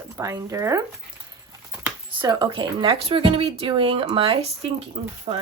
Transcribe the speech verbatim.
binder. So, okay, next we're going to be doing my stinking fun.